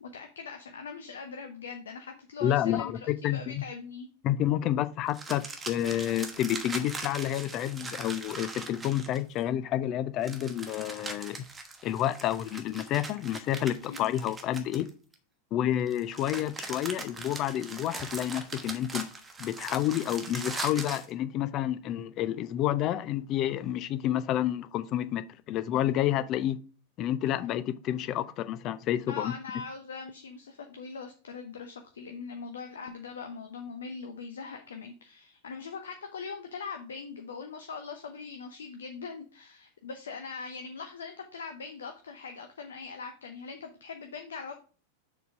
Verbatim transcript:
متأكدة عشان أنا مش قادرة بجد، أنا حطيت له لأ، لأ، سلِّم على فكرة دلوقتي بقى أنتِ بيتعبني. أنتِ ممكن بس حتى ت تبقي تجيبي الساعة اللي هي بتعِد أو في التليفون بتاعِك تشغّلي الحاجة اللي هي بتعِد ال الوقت أو ال المسافة، المسافة اللي بتقطعيها وفي قد إيه، وشوية بشوية أسبوع بعد أسبوع هتلاقي نَفْسِك إن أنتِ بتحاولي أو مش بتحاولي بقى، إن أنتِ مثلًا إن الأسبوع ده أنتِ مشيتِ مثلًا خمسمية متر، الأسبوع اللي جاي هتلاقيه إن أنتِ لأ، بقيتِ بتمشي أكتر مثلًا say سبعمية آه، أنا متر. عاوزة أمشي مسافات طويلة واسترد رشاقتي، لإن موضوع القعد ده بقى موضوع مُمِل وبيزهق كمان. أنا باشوفك حتى كل يوم بتلعب بينج، باقول ما شاء الله صبري نشيط جدًا، بس أنا يعني ملاحظة إن أنت بتلعب بينج أكتر حاجة، أكتر من أي ألعاب تانية. هل أنت بتحب البينج على